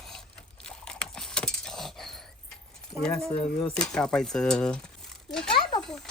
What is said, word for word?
हे असं व्यवस्थित कापायचं.